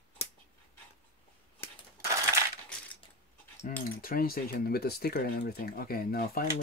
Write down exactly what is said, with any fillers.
Mm, train station with the sticker and everything. Okay, now finally